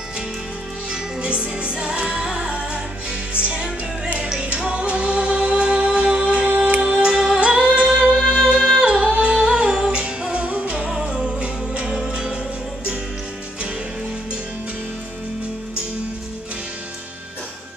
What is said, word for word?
This is our temporary home.